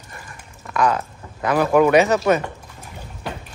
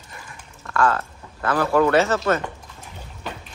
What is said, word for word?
Ah, está mejor gruesa, pues.